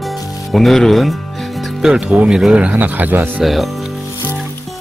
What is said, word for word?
오늘은 특별 도우미를 하나 가져왔어요.